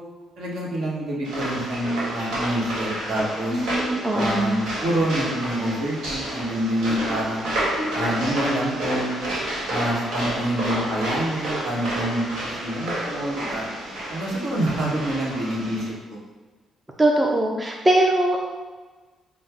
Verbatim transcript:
Talagang ilang gabi ko rin siyang na iniisip tapos, Hmm, oo. um, siguro naging na-overthink and then din parang, ah, hindi ko alam kung, ah, paano ko yun kakayanin, paano ko yun sisimulan, 'di ba? Hanggang siguro napagod na lang din yung isip ko. Totoo, pero